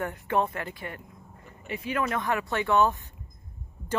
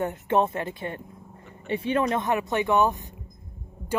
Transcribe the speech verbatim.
the golf etiquette. If you don't know how to play golf,